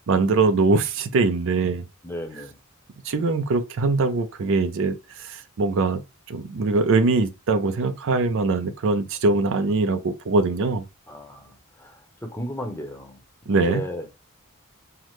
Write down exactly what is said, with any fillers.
만들어 놓은 시대인데 네네. 지금 그렇게 한다고 그게 이제 뭔가 좀 우리가 의미 있다고 생각할 만한 그런 지점은 아니라고 보거든요. 아. 저 궁금한 게요. 네. 이제